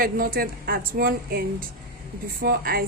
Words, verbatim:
I'd noted at one end before I